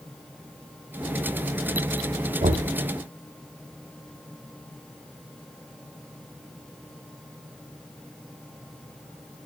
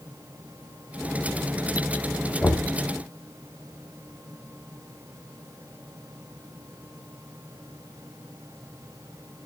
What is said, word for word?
(no speech)